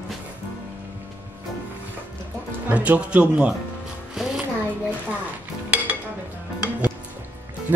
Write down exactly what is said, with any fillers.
めちゃくちゃうまい。いいな、入れたい。